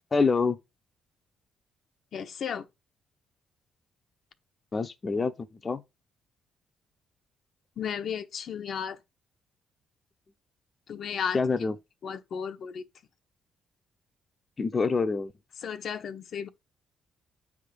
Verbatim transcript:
Hello. कैसे हो? बस बढ़िया, तुम बताओ। मैं भी अच्छी हूँ यार। तुम्हें याद क्या कर रहे क्यों? हो? बहुत बोर हो रही थी। बोर हो रहे हो? सोचा तुमसे।